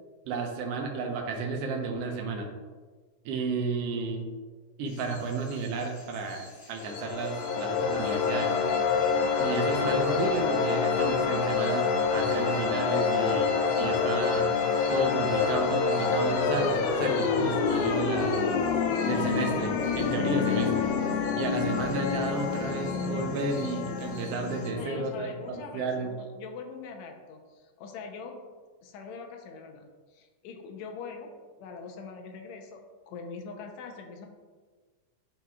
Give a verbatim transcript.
Las semanas, las vacaciones eran de una semana. Y, y para podernos nivelar, para alcanzar las, las otras universidades. Y eso está horrible porque estamos en semanas parciales finales y, y está todo complicado, todo complicado. O sea, se lo del semestre, en teoría el semestre. Y a la semana ya otra vez volver y empezar desde Sí, cero, eso otra vez es mucha presión. parcial. No, yo vuelvo y me adapto. O sea, yo salgo de vacaciones, ¿verdad? Y cu- yo vuelvo, a las dos semanas yo regreso con el mismo cansancio, el mismo